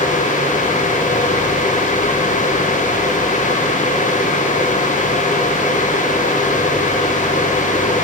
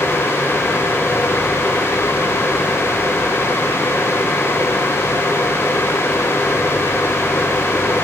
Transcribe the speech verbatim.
(no speech)